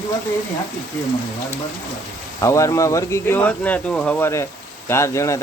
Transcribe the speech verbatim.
હવારમાં વર્ગી ગયો હોત ને તું, સવારે ચાર જણા